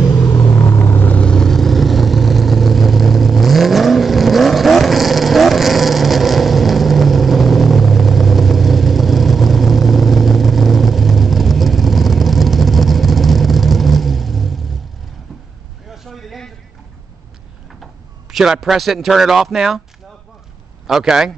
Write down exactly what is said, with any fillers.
Should I press it and turn it off now? No, come on. Okay.